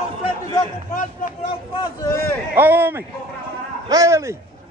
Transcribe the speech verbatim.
Você desocupados procurar o que fazer. Ó, homem. Vai ali.